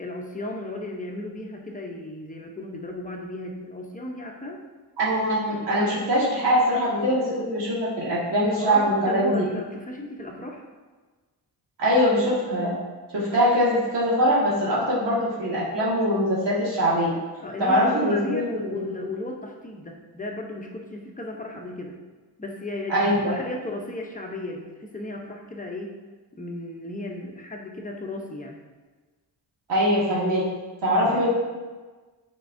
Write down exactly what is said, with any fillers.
العصيان والعود اللي بيعملوا بيها كده ي زي ما يكونوا بيضربوا بعض بيها دي، العصيان دي عارفاها؟ آمم، أنا ما شُفتهاش في الحقيقة الصراحة قبل كده، بس كنت باشوفها في الأفلام الشعبي الرقص بتاع والكلام دي. البلالين، ما بتشوفيهاش أنتِ في الأفراح؟ أيوه باشوفها، شُفتها كذا في كذا فرح، بس الأكتر برضه في الأفلام والمسلسلات الشعبية. آه، اللي هي تعرفي إن الطبلة ديّة في وال وال واللي هو التحطيط ده، ده برضه مش كنت شايفاه في كذا فرح قبل كده، بس هي الأفراح أيوه. اللي هي التراثية الشعبية دي، تحسّي إن هي أفراح كده إيه، من اللي هي حد كده تراثي يعني. أيوه فاهماكِ. تعرفي إمم.